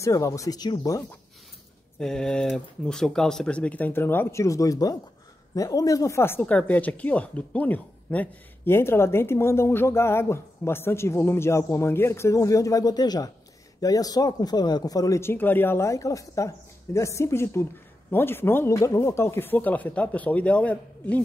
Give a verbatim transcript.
observar, vocês tiram o banco, é, no seu carro você perceber que está entrando água, tira os dois bancos, né? Ou mesmo afasta o carpete aqui, ó, do túnel, né? E entra lá dentro e manda um jogar água, com bastante volume de água com a mangueira, que vocês vão ver onde vai gotejar. E aí é só com, com faroletinho clarear lá e calafetar, entendeu? É simples de tudo. Onde, no, lugar, no local que for calafetar, pessoal, o ideal é limpar.